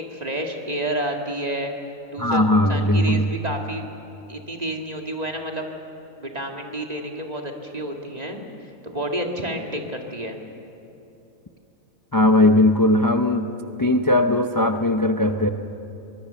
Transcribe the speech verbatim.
Fresh air आती है, दूसरा हाँ हाँ सन की रेज बिल्कुल। भी काफी इतनी तेज नहीं होती, वो है ना मतलब विटामिन डी लेने के बहुत अच्छी होती हैं, तो बॉडी अच्छा इनटेक करती है। हाँ भाई बिल्कुल, हम तीन चार दोस्त साथ मिलकर करते हैं।